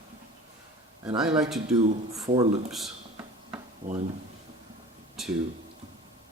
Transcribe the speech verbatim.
And I like to do for loops. One, two,